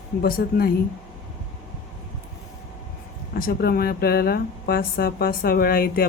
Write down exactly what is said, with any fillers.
बसत नाही. अशा प्रमाणे आपल्याला पाच सहा पाच सहा वेळा इथे